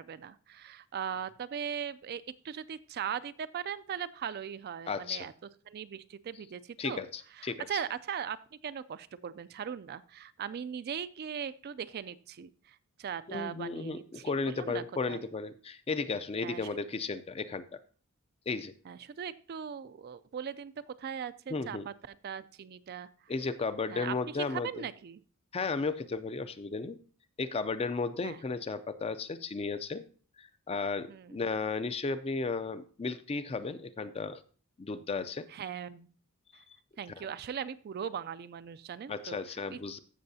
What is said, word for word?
পারবে না। আহ তবে এ- একটু যদি চা দিতে পারেন তাহলে ভালোই হয়, মানে আচ্ছা, এতখানি বৃষ্টিতে ভিজেছি তো। ঠিক আছে, ঠিক আচ্ছা আছে। আচ্ছা, আপনি কেন কষ্ট করবেন, ছাড়ুন না, আমি নিজেই গিয়ে একটু দেখে নিচ্ছি, চাটা হুম হুম বানিয়ে হুম, নিচ্ছি, করে নিতে বলুন না পারেন, করে কোথায়। নিতে পারেন। এদিকে আসুন, হ্যাঁ এদিকে আমাদের শু- কিচেনটা এখানটা, এই যে। হ্যাঁ, শুধু একটু বলে দিন তো কোথায় আছে হুম চা হুম, পাতাটা, চিনিটা। এই যে হ্যাঁ, কাবার্ডের আপনি মধ্যে কি খাবেন আমাদের। নাকি? হ্যাঁ, আমিও খেতে পারি, অসুবিধা নেই। এই কাবার্ডের মধ্যে হ্যাঁ। এখানে চা পাতা আছে, চিনি আছে। আর হুম। আহ, নিশ্চয়ই আপনি মিল্ক টি খাবেন, এখানটা দুধটা আছে। হ্যাঁ, থ্যাংক হ্যাঁ, ইউ, আসলে আমি পুরো বাঙালি মানুষ জানেন তো। আচ্ছা আচ্ছা, ওই বুঝ